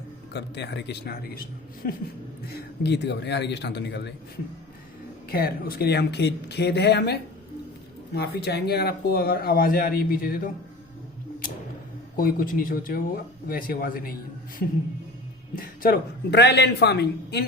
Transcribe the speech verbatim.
करते हैं हरे कृष्णा हरे कृष्णा गीत गा रहे हैं, हरे कृष्णा तो नहीं कर रहे। खैर उसके लिए हम खेद खेद है, हमें माफ़ी चाहेंगे अगर आपको अगर आवाज़ें आ रही है पीछे से, तो कोई कुछ नहीं सोचे, वो वैसी आवाज़ें नहीं है। चलो, ड्राई लैंड फार्मिंग इन